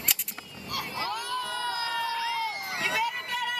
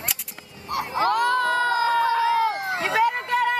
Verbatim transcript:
Oh! You better get